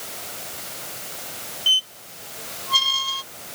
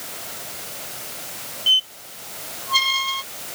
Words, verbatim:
(no speech)